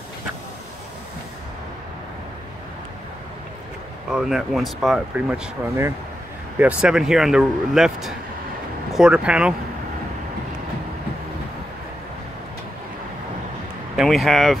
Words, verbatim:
All in that one spot, pretty much around there. We have seven here on the left quarter panel. Then we have